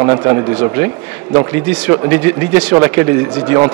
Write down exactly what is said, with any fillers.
en interne des objets. Donc l'idée sur, l'idée sur laquelle les étudiants